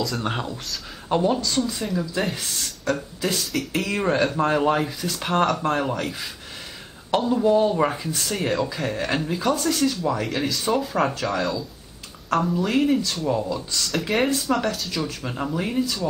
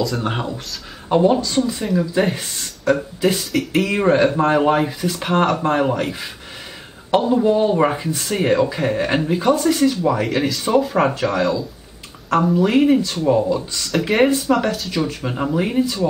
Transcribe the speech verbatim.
in the house. I want something of this, of this era of my life, this part of my life, on the wall where I can see it, okay? And because this is white and it's so fragile, I'm leaning towards, against my better judgment, I'm leaning towards